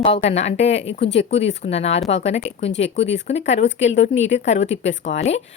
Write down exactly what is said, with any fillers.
పావు కన్నా అంటే కొంచెం ఎక్కువ తీసుకున్నాను, ఆరు పావు కన్నా కొంచెం ఎక్కువ తీసుకుని కరువు స్కేల్ తోటి నీట్గా కరువు తిప్పేసుకోవాలి.